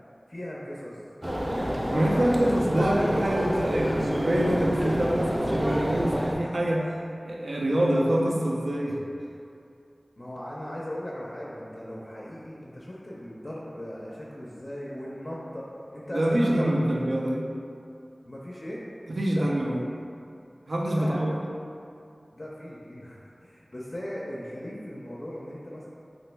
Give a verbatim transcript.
فيها قصص. في حاجة رياضة ده قصة ازاي؟ ما هو انا عايز اقول لك على حاجه، انت لو حقيقي انت شفت الضرب شكله ازاي والنطه، انت مفيش دم في الرياضة دي. مفيش ايه؟ مفيش دم، محدش بيتعور. لا في بس هي الغريب في الموضوع ان انت مثلا